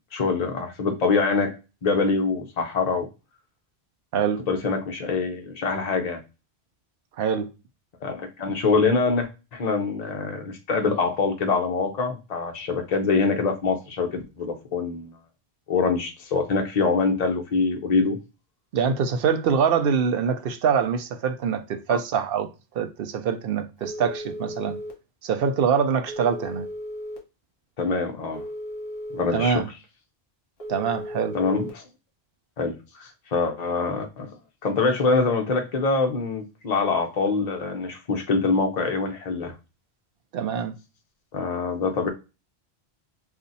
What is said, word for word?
شغل على حسب الطبيعة هناك جبلي وصحراء، حلو. وطريق هناك مش أي مش أحلى حاجة يعني. حلو. آه، كان شغلنا إن إحنا ن- نستقبل أعطال كده على مواقع بتاع الشبكات زي هنا كده في مصر، شبكة فودافون، أورنج، اتصالات. هناك في عمان وفي أوريدو. يعني انت سافرت الغرض ال- انك تشتغل، مش سافرت انك تتفسح او ت- سافرت انك تستكشف مثلا، سافرت الغرض انك اشتغلت هناك. تمام، اه، غرض الشغل. تمام. تمام. حلو. تمام، حلو. ف آه، كان طبيعة شغلنا زي ما قلت لك كده، بنطلع على أعطال، آه، نشوف مشكلة الموقع إيه ونحلها. تمام. آه، ده طبيعي.